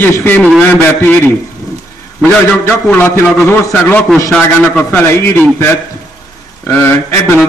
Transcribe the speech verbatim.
és fél millió embert érint. Magyar gyakorlatilag az ország lakosságának a fele érintett ebben a